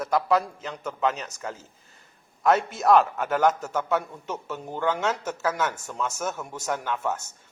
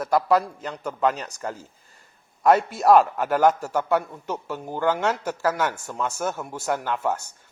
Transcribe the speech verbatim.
tetapan yang terbanyak sekali. I P R adalah tetapan untuk pengurangan tekanan semasa hembusan nafas.